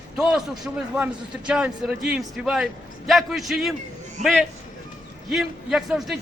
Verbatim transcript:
досуг, що ми з вами зустрічаємося, радіємо, співаємо. Дякуючи їм, ми їм, як завжди,